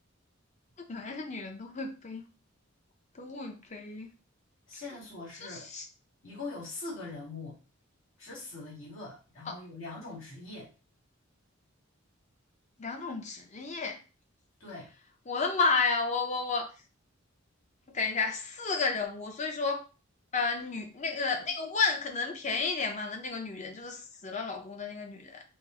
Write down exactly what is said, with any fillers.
男人女人都会背，都会背。线索是一共有四个人物，只死了一个，然后有两种职业。两种职业。对。我的妈呀！我我我，等一下，四个人物，所以说，呃，女那个那个万可能便宜一点嘛的那个女人就是死了老公的那个女人。